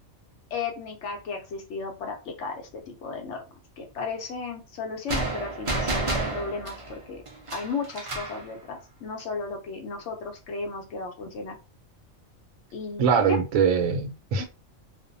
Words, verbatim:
étnica que ha existido para aplicar este tipo de normas, que parecen soluciones, pero al final son problemas porque hay muchas cosas detrás, no solo lo que nosotros creemos que va a funcionar. Y Claro, ya. y te,